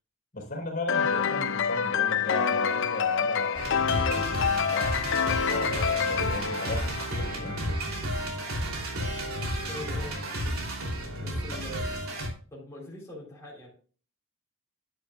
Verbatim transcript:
بس احنا فعلا شايفين الانسان بيقول لك ده انا بقيت انا طب ما قلتليش صار امتحان يعني